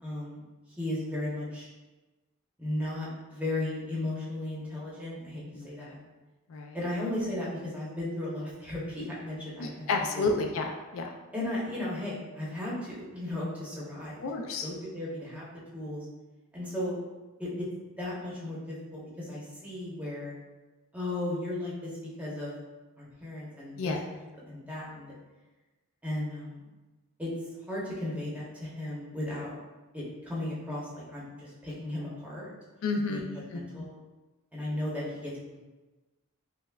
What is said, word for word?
Um, he is very much not very emotionally intelligent, I hate to say Mhm. that. And Right. I only say that because I've been through a lot of therapy. I mentioned Y I've had to. absolutely, yeah, yeah. And I you know, hey, I've had to, you know, to Of survive, to course. go through therapy, to have the tools. And so it it's that much more difficult because I see where, "Oh, you're like this because of our parents and this Yeah. and th and that and the" and, um, it's hard to convey that to him without it coming across like I'm just picking him apart and being Mhm, mhm. judgmental. And I know that he gets